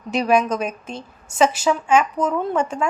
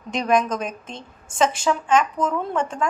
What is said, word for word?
दिव्यांग व्यक्ती सक्षम ॲपवरून मतदान